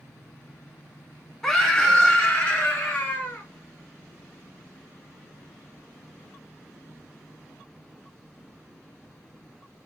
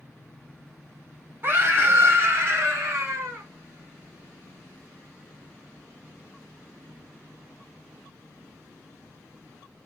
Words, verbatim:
(no speech)